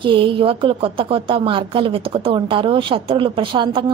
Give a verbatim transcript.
యువకులు కొత్త కొత్త మార్గాలు వెతుకుతూ ఉంటారు. శత్రువులు ప్రశాంతంగా